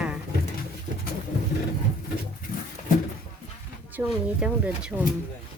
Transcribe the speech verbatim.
ช่วงนี้ต้องเดินชม